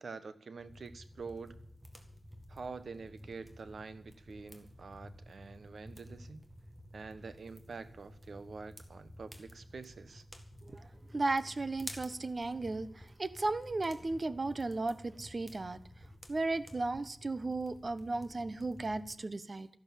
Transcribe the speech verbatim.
The documentary explored how they navigate the line between art and vandalism and the impact of their work on public spaces. That's really interesting angle. It's something I think about a lot with street art, where it belongs to who uh, belongs and who gets to decide.